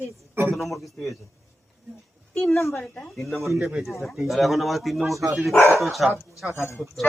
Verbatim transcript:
কত নম্বর কিস্তি হয়েছে? তিন নম্বর। এটা তিন নম্বর কিস্তি হয়েছে। তাহলে এখন আমাদের তিন নম্বর কিস্তি দিতে কত ছাড় ছাড়